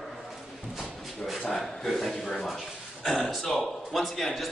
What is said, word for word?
Good time. Good. Thank you very much. So once again, just